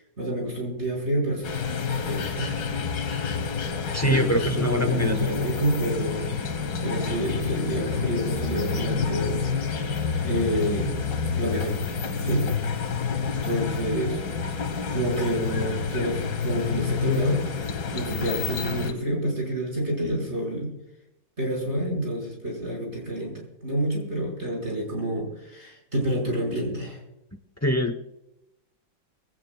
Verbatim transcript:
O sea, me costó un día frío, pero estuvo rico. Sí, yo creo que es una buena Estuvo combinación. rico, pero, pero sí, el, el día frío estuvo genial. Entonces, eh, lo mejor. Sí. Entonces, como que no quiero, como que no sé qué lado, y pues ya con mucho frío, pues te quita el chaqueta y el sol pega suave, entonces pues algo te calienta. No mucho, pero te mantiene como temperatura ambiente. Sí,